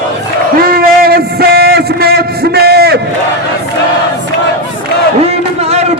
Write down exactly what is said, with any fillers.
Smith, Smith, Smith. In our